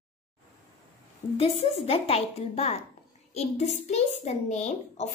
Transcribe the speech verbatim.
This is the title bar. It displays the name of